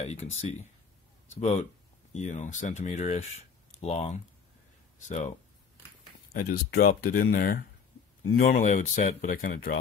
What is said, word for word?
You can see it's about, you know, centimeter-ish long. So I just dropped it in there. Normally I would set, but I kind of dropped